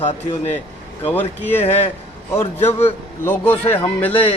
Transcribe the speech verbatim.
साथियों ने कवर किए हैं। और जब लोगों से हम मिले